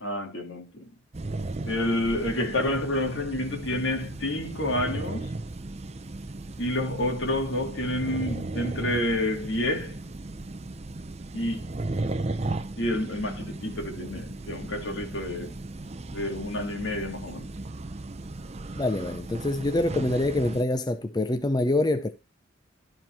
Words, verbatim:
Ah, entiendo. El, el que está con este programa de estreñimiento tiene cinco años y los otros dos tienen entre diez y, y el, el más chiquitito que tiene, que es un cachorrito de, de un año y medio más o menos. Vale, vale. Entonces yo te recomendaría que me traigas a tu perrito mayor y al perrito